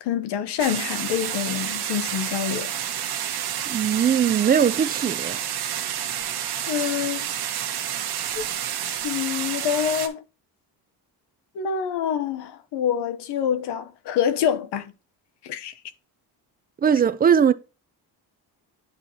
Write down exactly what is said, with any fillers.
可能比较擅长的一个人进行交流。嗯，没有具体。嗯，具体的，那我就找何炅吧。为什么？为什么？